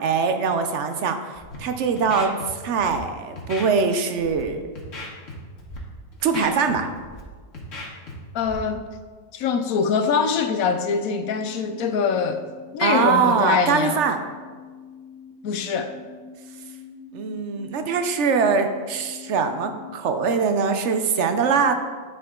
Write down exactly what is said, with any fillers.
哎，让我想想，它这道菜不会是猪排饭吧？呃，这种组合方式比较接近，但是这个内容不太一样。哦，咖喱饭？不是。嗯，那它是什么口味的呢？是咸的、辣